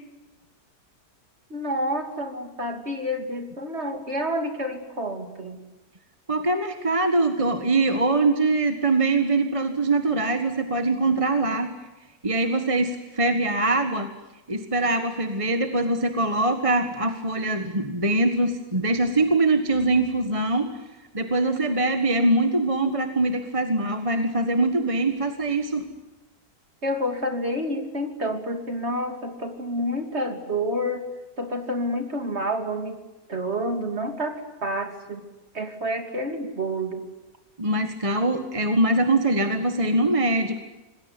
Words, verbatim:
Nossa, não sabia disso não. E aonde que eu encontro? Qualquer mercado e onde também vende produtos naturais, você pode encontrar lá. E aí você ferve a água, espera a água ferver, depois você coloca a folha dentro, deixa cinco minutinhos em infusão, depois você bebe. É muito bom para comida que faz mal, vai lhe fazer muito bem. Faça isso. Eu vou fazer isso então, porque nossa, tô com muita dor, tô passando muito mal, vomitando, não tá fácil. É, foi aquele bolo. Mas, Cal, é o mais aconselhável é você ir no médico.